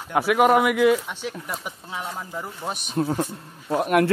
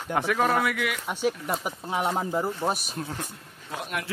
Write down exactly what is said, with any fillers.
Asik orang iki. Asik dapat pengalaman baru, Bos. Kok